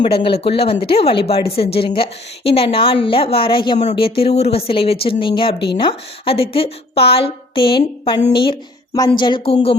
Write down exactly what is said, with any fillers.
நிமிடங்களுக்குள்ளே வந்துட்டு வழிபாடு செஞ்சுருங்க. இந்த நாளில் வாராகி அம்மனுடைய திருவுருவ சிலை வச்சுருந்தீங்க அப்படின்னா அதுக்கு பால், தேன், பன்னீர், மஞ்சள், குங்குமம்